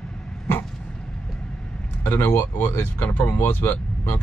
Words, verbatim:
I don't know what, what his kind of problem was, but